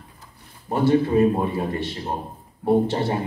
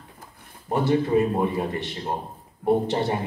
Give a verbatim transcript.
먼저 교회 머리가 되시고 목자장